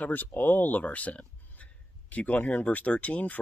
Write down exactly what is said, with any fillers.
covers all of our sin. Keep going here in verse thirteen. For